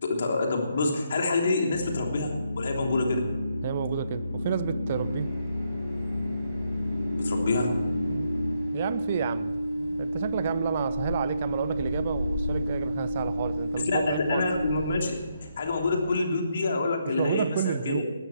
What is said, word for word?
طب طب بص، هل الحاجه دي الناس بتربيها ولا هي موجوده كده؟ هي موجودة كده وفي ناس بتربيها. بتربيها. يا عم في إيه يا عم؟ انت شكلك يا عم، لا انا هسهل عليك يا عم، انا اقول لك الاجابه والسؤال الجاي اجيب لك حاجه سهله خالص، انت مش لا، متوقع ايه خالص. انا ماشي، حاجه موجوده في كل البيوت دي هقول لك مش اللي موجوده هي في كل مثلا البيوت. كده.